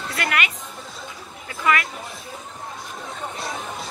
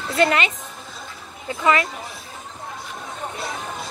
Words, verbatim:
Is it nice? The corn?